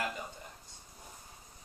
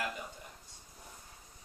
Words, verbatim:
Delta X.